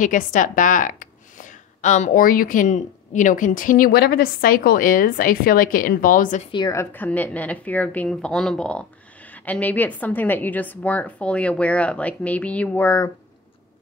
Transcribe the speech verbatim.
take a step back. Um, or you can, you know, continue whatever the cycle is. I feel like it involves a fear of commitment, a fear of being vulnerable. And maybe it's something that you just weren't fully aware of. Like maybe you were